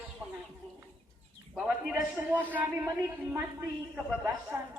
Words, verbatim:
mengaku bahwa tidak semua kami menikmati kebebasan